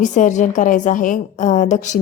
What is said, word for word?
विसर्जन करायचं आहे दक्षिण